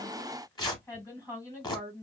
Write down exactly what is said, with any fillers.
had been hung in a garden